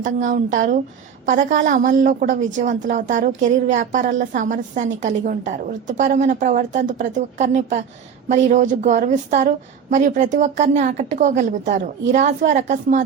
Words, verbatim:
ప్రశాంతంగా ఉంటారు. పథకాల అమలులో కూడా విజయవంతులు అవుతారు. కెరీర్ వ్యాపారాల్లో సామరస్యాన్ని కలిగి ఉంటారు. వృత్తిపరమైన ప్రవర్తనతో ప్రతి ఒక్కరిని మరి ఈ రోజు గౌరవిస్తారు మరియు ప్రతి ఒక్కరిని ఆకట్టుకోగలుగుతారు. ఈ రాశి వారు అకస్మాత్